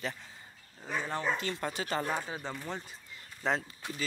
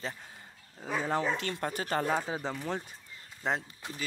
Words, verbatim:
de la un timp atâta latră de mult, dar de